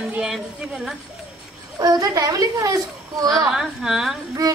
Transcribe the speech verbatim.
दिया है तो फिर ना वो तो टाइम लिखा है इसको। हाँ हाँ।